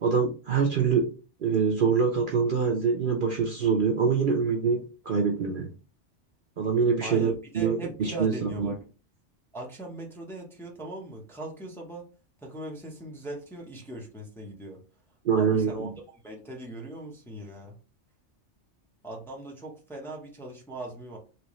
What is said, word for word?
Adam her türlü e, zorluğa katlandığı halde yine başarısız oluyor ama yine ümidini kaybetmiyor. Adam yine bir şeyler Aynen. Bir de buluyor, hep bir geçmeye daha deniyor sağlıyor. bak. Akşam metroda yatıyor, tamam mı? Kalkıyor sabah, takım elbisesini düzeltiyor, iş görüşmesine gidiyor. Aynen Abi sen o öyle. adamın mentali görüyor musun ya? Adamda çok fena bir çalışma azmi var.